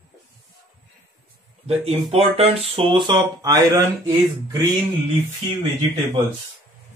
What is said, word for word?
The important source of iron is green leafy vegetables.